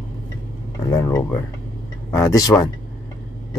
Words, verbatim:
Land Rover. Uh, this one,